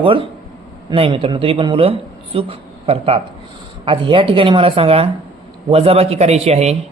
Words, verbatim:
आवड नाही मित्रांनो, तरी पण मुलं चूक करतात. आता ह्या ठिकाणी मला सांगा, वजाबाकी करायची आहे.